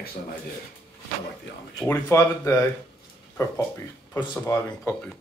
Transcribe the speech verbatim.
Excellent idea. I like the Amish. forty-five a day per puppy, per surviving puppy.